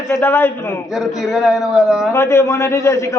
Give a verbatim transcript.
చెడ్డ వైపు మొన్నటి చేసి